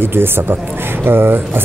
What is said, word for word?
Időszak.